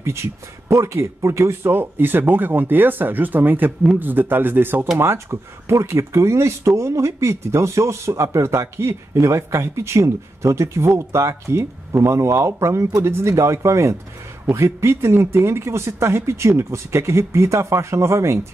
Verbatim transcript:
repetir. Por quê? Porque eu estou, isso é bom que aconteça, justamente é um dos detalhes desse automático. Por quê? Porque eu ainda estou no repeat. Então se eu apertar aqui, ele vai ficar repetindo. Então eu tenho que voltar aqui para o manual para eu poder desligar o equipamento. O repeat, ele entende que você está repetindo, que você quer que repita a faixa novamente.